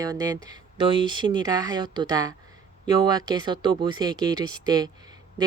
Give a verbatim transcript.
낸 너희 신이라 하였도다. 여호와께서 또 모세에게 이르시되